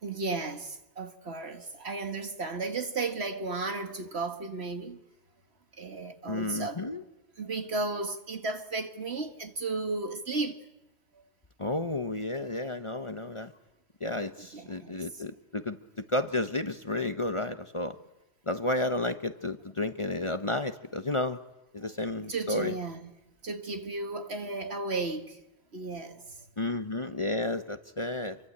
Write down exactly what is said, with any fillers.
Yes, of course. I understand. I just take like one or two coffees maybe uh, also Hmm. because it affect me to sleep. Oh yeah, yeah, I know, I know that. Yeah, it's it, it, Yes. it, to, cut- to cut your sleep is really good, right? So that's why I don't like it to, to drink it at night because you know it's the same To, to story. yeah, to keep you uh, awake. Yes. Hmm. Yes, that's it.